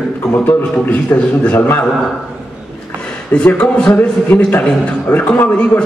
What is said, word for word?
como todos los publicistas, es un desalmado. Decía, ¿cómo saber si tienes talento? A ver, ¿cómo averiguas